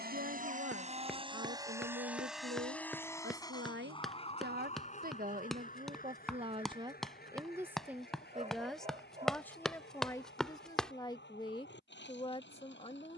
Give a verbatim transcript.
Here he was, out in the moonlit glare, a slight, dark figure in a group of larger, indistinct figures marching in a quiet, businesslike way towards some unknown